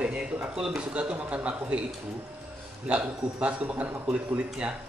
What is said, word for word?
Kayaknya itu aku lebih suka tuh makan makohe itu. Nggak aku kupas, aku makan sama kulit-kulitnya.